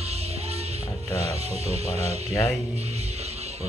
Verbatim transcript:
ada foto para kiai,